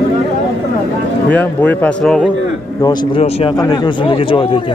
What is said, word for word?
Bu ham bo'yi pastroq, yoshi bir yoshga yaqin, lekin uzunligi joyida ekan.